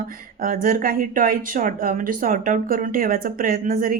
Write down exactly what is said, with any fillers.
जर काही toy short म्हणजे सॉर्ट आउट करून ठेवायचा प्रयत्न जरी